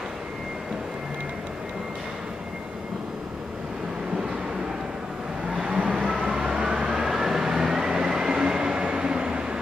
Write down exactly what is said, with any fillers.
(no speech)